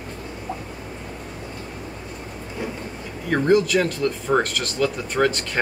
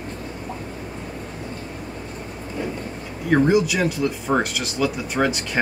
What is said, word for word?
You're real gentle at first, just let the threads catch.